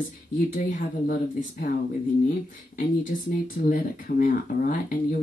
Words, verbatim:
You do have a lot of this power within you, and you just need to let it come out, all right? And you'll